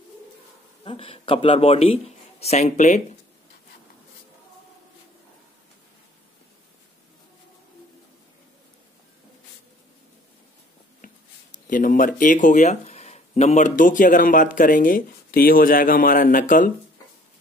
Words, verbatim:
Coupler body, सैंक plate, ये number एक हो गया। नंबर दो की अगर हम बात करेंगे तो ये हो जाएगा हमारा नकल,